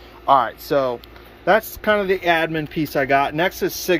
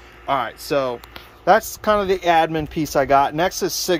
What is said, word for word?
All right, so that's kind of the admin piece I got. Next is Sig